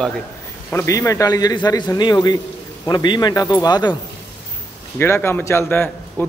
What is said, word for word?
के हुण बीस मिनटां वाली जिहड़ी सारी संनी हो गई। हुण बीस मिनटां तो बाद जिहड़ा काम चलदा है